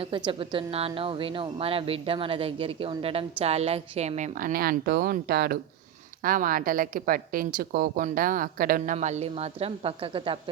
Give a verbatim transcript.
ఎందుకు చెబుతున్నానో విను. మన బిడ్డ మన దగ్గరికి ఉండడం చాలా క్షేమం అని అంటూ ఉంటాడు. ఆ మాటలకి పట్టించుకోకుండా అక్కడున్న మల్లి మాత్రం పక్కకు తప్పి